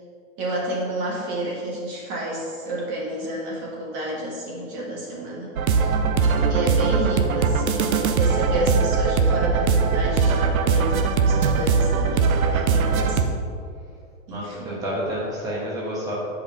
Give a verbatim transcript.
Eu até uma feira que a gente faz organiza na faculdade, assim, um dia da semana. E é bem rico, assim, receber as pessoas de fora da faculdade, os estudantes também, é bem legal, assim. Nossa, eu tava tentando sair, mas eu vou só